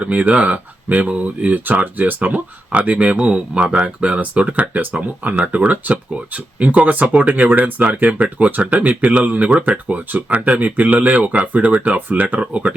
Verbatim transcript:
మీద మేము ఛార్జ్ చేస్తాము, అది మేము మా బ్యాంక్ బ్యాలెన్స్ తోటి కట్టేస్తాము అన్నట్టు కూడా చెప్పుకోవచ్చు. ఇంకొక సపోర్టింగ్ ఎవిడెన్స్ దానికి ఏం పెట్టుకోవచ్చు అంటే మీ పిల్లల్ని కూడా పెట్టుకోవచ్చు. అంటే మీ పిల్లలే ఒక అఫిడవిట్ ఆఫ్ లెటర్ ఒకటి